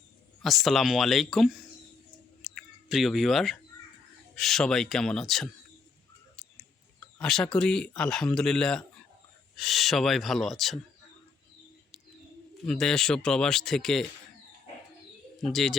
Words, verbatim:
আসসালামু আলাইকুম প্রিয় ভিউয়ার, সবাই কেমন আছেন? আশা করি আলহামদুলিল্লাহ সবাই ভালো আছেন। দেশ ও প্রবাস থেকে যে